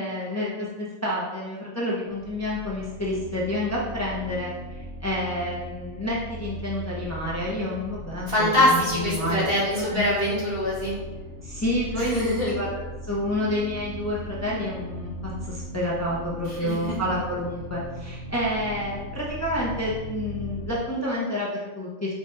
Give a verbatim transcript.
ehm, quest'estate mio fratello di punto in bianco mi scrisse: "Ti vengo a prendere, ehm, mettiti in tenuta di mare." Io: "Vabbè, anche io in tenuta Fantastici di questi mare." fratelli super avventurosi. Sì, poi lui guarda adesso uno dei miei due fratelli è un pazzo sfegatato, proprio fa la qualunque. Ehm, praticamente, mhmm, l'appuntamento era per tutti.